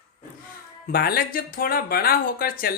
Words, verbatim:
बालक जब थोड़ा बड़ा होकर चल